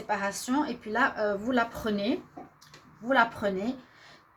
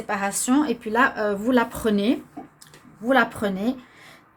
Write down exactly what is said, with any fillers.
séparation. Et puis là, euh, vous la prenez, vous la prenez